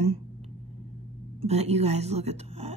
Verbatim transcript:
But you guys, look at that.